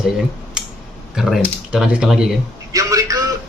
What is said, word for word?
Keren. Kita lanjutkan lagi, kan? Yang mereka